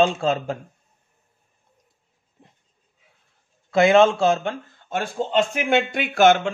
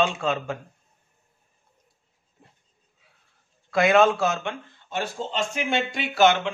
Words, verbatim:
chiral carbon chiral carbon और इसको asymmetric carbon